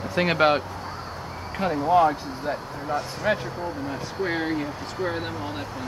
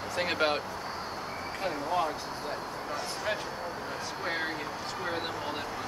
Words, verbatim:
The thing about cutting logs is that they're not symmetrical, they're not square, you have to square them, all that fun